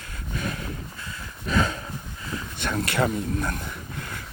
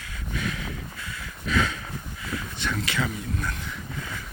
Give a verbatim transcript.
상쾌함이 있는